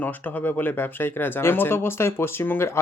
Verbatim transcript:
নষ্ট হবে বলে ব্যবসায়িকরা জানাচ্ছেন। এই মতো অবস্থায় পশ্চিমবঙ্গের